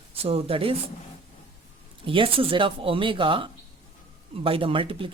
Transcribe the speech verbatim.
So that is S Z of omega by the multiplication